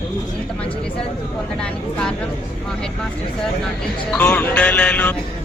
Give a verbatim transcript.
ఇంత మంచి రిజల్ట్ పొందడానికి కారణం మా హెడ్ మాస్టర్ సార్, నా టీచర్.